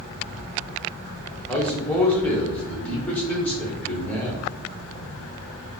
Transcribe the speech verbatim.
I suppose it is the deepest instinct in man.